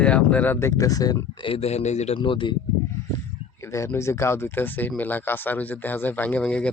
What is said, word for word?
আপনারা দেখতেছেন এই দেখেন এই যেটা নদী, এই দেখেন ওই যে গাও দিতেছে মেলা কাঁচার ওই যে দেখা যায় ভাঙে ভাঙে